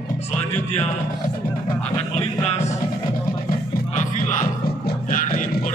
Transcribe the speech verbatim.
Selanjutnya akan melintas kafilah dari